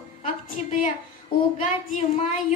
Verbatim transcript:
октября угодил мою